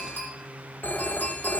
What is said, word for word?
(no speech)